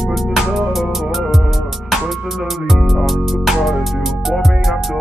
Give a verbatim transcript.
Where's the love? Where's the love? I'm surprised you want me, I'm so